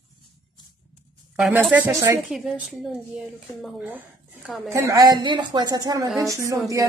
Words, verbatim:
راه ما فاتش غير كيبانش اللون ديالو كما هو الكاميرا. كان معايا الليل خواتاتها ما بانش اللون ديالو.